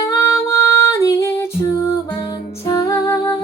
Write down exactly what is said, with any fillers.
영원히 주만 찾